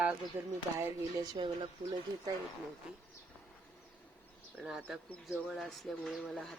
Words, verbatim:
अगोदर मी बाहेर गेल्याशिवाय मला फुलं घेता येत नव्हती, पण आता खूप जवळ असल्यामुळे मला हात